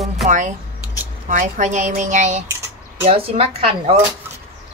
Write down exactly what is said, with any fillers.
หอยหอยคอยใหญ่ไม่ใหญ่เดี๋ยวสิมาขันเอา